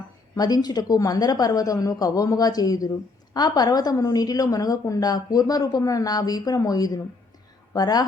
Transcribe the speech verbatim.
మదించుటకు మందర పర్వతమును కవ్వముగా చేయుదురు. ఆ పర్వతమును నీటిలో మునగకుండా కూర్మ రూపమున నా వీపున మోయుదును. వరాహ